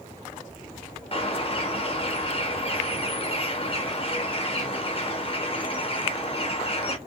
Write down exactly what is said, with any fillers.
(no speech)